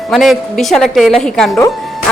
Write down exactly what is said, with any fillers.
মানে বিশাল একটা এলাহি কাণ্ড।